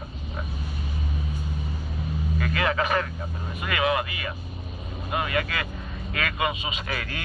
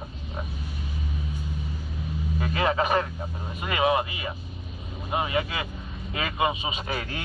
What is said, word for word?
que queda acá cerca, pero eso llevaba días. Uno había que ir con sus heridas.